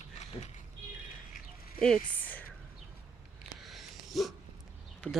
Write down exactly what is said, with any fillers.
Evet. Bu da